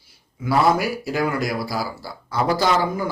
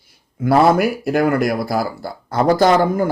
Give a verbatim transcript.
நாமே இறைவனுடைய அவதாரம் தான். அவதாரம்னு